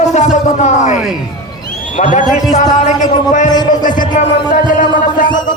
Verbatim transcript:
కొనసాగుతున్నాయి. మొదటి స్థానానికి ముప్పై ఐదు సెకండ్ల ముందంజలో కొనసాగుతున్నాయి.